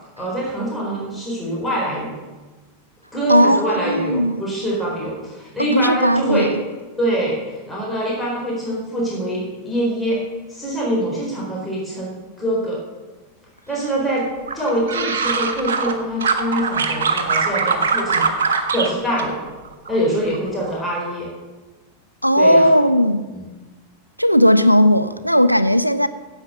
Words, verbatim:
呃，在唐朝呢是属于外来语，歌才是外来语哦，不是方言。那一般呢就会对，然后呢一般会称父亲为爷爷，私下里某些场合可以称哥哥。但是呢，在较为正式的正式公开公开场合呢，还是要叫父亲或者是大人，那有时候也会叫做阿爷。对呀、哦，这么多称呼，那我感觉现在